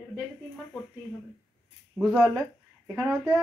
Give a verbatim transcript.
Daily তিনবার করতেই হবে, বুঝতে পারলে? এখানে হতে